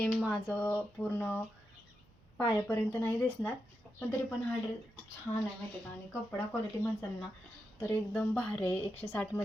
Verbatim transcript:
माझं पूर्ण पायापर्यंत नाही दिसणार, पण तरी पण हा ड्रेस छान आहे माहिती का. आणि कपडा क्वालिटी म्हणसाल ना तर एकदम भारी आहे. एकशे साठ मध्ये